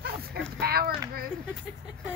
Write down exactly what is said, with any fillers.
That's her power boost.